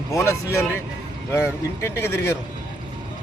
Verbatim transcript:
Bonus ఇవ్వండి, ఇంటింటికి తిరిగారు.